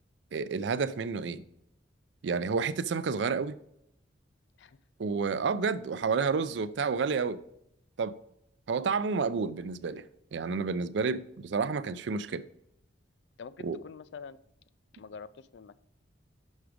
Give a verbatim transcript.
إيه الهدف منه ايه؟ يعني هو حته سمكه صغيره قوي، واه بجد، وحواليها رز وبتاع وغالي قوي. طب هو طعمه مقبول بالنسبه لي، يعني انا بالنسبه لي بصراحه ما كانش فيه مشكله. انت ممكن و... تكون مثلا ما جربتوش من مكان.